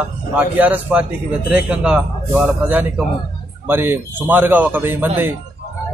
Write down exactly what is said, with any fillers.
ఆ టీఆర్ఎస్ పార్టీకి వ్యతిరేకంగా ఇవాళ ప్రజానీకము మరి సుమారుగా ఒక వెయ్యి మంది